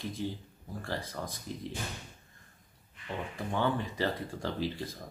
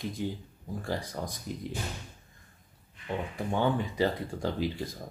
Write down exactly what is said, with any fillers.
कीजिए, उनका एहसास कीजिए और तमाम एहतियाती तदाबीर के साथ